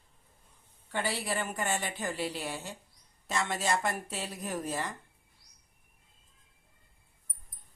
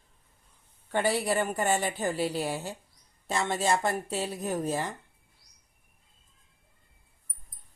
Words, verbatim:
कढई गरम करायला ठेवलेली आहे, त्यामध्ये आपण तेल घेऊया।